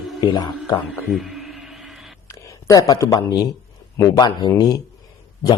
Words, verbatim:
เวลากลางคืนแต่ปัจจุบันนี้หมู่บ้านแห่งนี้